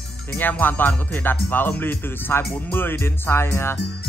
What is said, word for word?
thì anh em hoàn toàn có thể đặt vào âm ly từ size bốn mươi đến size